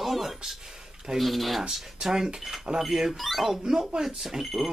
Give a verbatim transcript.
Bollocks. Pain in the ass. Tank, I love you. Oh, not by a tank.